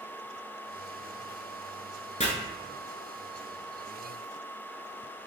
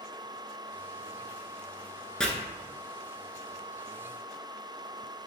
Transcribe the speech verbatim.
(no speech)